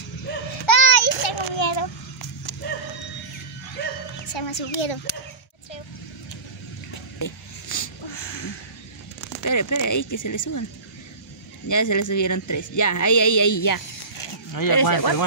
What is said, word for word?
¡Ay, tengo miedo! Se me subieron. Espere, espere, ahí que se le suban. Ya se le subieron tres. Ya, ahí, ahí, ahí, ya. Ahí, aguanta, aguanta.